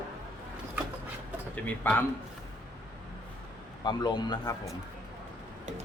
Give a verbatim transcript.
จะมีปั๊มปั๊มลมนะครับผม